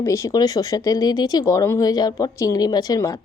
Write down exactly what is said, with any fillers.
বেশি করে সর্ষের তেল দিয়ে দিয়েছি। গরম হয়ে যাওয়ার পর চিংড়ি মাছের মাথা